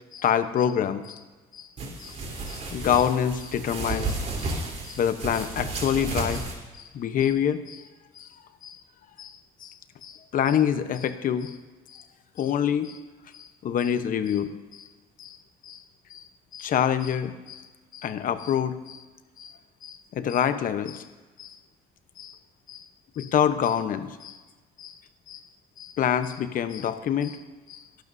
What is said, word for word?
tile programs. Governance determines whether plan actually drive behavior. Planning is effective only when it is reviewed, challenged, and approved at the right levels. Without governance, plans become document